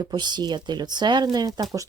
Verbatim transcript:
посіяти люцерни, також